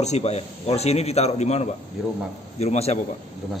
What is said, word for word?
Kursi Pak ya? Kursi ini ditaruh di mana Pak? Di rumah. Di rumah siapa Pak? Di rumah